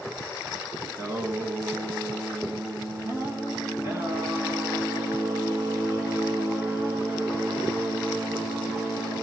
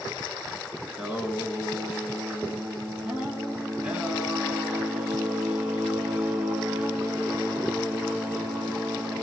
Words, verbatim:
Hello. Hello.